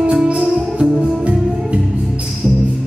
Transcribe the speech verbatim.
(no speech)